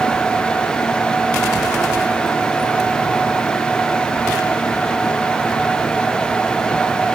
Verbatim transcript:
(no speech)